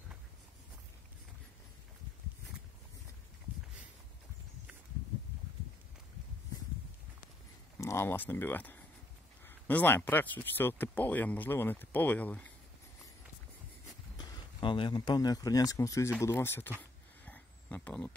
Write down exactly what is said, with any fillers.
Ну, а власне бювет. Не знаю, проект всього типовий, а можливо не типовий, але... Але напевно, як в Радянському Союзі будувався, то напевно